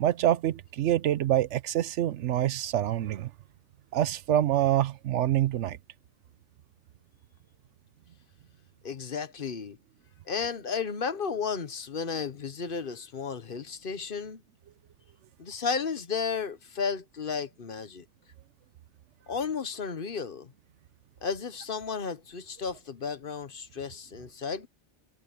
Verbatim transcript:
much of it created by excessive noise surrounding us from uh, morning to night. Exactly. And I remember once when I visited a small hill station, the silence there felt like magic, almost unreal, as if someone had switched off the background stress inside.